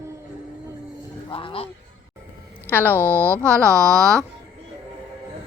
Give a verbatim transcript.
วางแล้วฮัลโหลพ่อหรอ